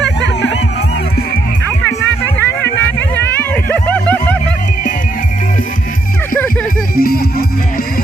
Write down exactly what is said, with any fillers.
เอาขันมาเป็นยังขันมาเป็นยัง